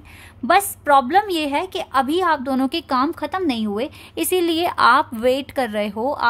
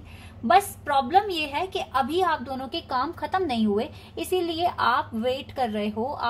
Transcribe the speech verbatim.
बस प्रॉब्लम ये है कि अभी आप दोनों के काम खत्म नहीं हुए, इसीलिए आप वेट कर रहे हो,